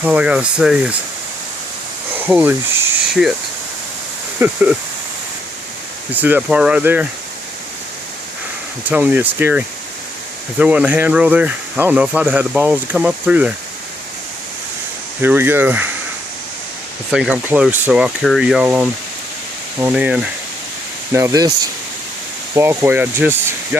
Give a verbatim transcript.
All I gotta say is, holy shit. You see that part right there? I'm telling you, it's scary. If there wasn't a handrail there, I don't know if I'd have had the balls to come up through there. Here we go. I think I'm close, so I'll carry y'all on, on in. Now this walkway I just got